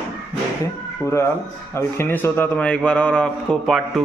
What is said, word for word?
देखिए पूरा अभी फिनिश होता तो मैं एक बार और आपको पार्ट टू